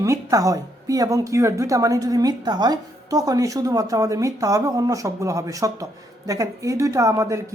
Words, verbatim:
মিথ্যা হয়, পি এবং কিউ এর দুইটা মানে যদি মিথ্যা হয় তখনই শুধুমাত্র আমাদের মিথ্যা হবে, অন্য সবগুলো হবে সত্য। দেখেন এই দুইটা আমাদের